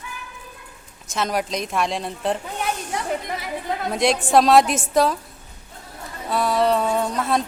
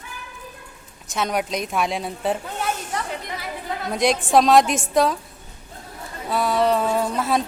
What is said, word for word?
छान वाटलं इथं आल्यानंतर. म्हणजे एक समाधिस्थ महान